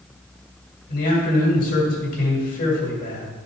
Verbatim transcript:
In the afternoon, the service became fearfully bad.